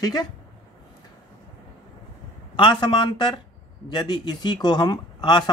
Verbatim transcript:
ठीक है। असमांतर, यदि इसी को हम असमांतर